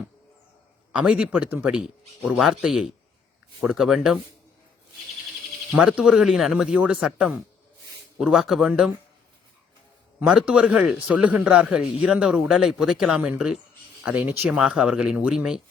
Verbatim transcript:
அமைதிப்படுத்தும்படி ஒரு வார்த்தையை கொடுக்க வேண்டும். மருத்துவர்களின் அனுமதியோடு சட்டம் உருவாக்க வேண்டும். மருத்துவர்கள் சொல்லுகின்றார்கள் இறந்த ஒரு உடலை புதைக்கலாம் என்று, அதை நிச்சயமாக அவர்களின் உரிமை,